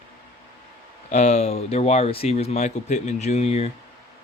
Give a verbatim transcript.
Uh, their wide receivers, Michael Pittman Junior